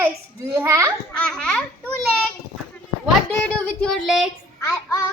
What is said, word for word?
legs. Do you have? I have two legs. What do you do with your legs? I uh,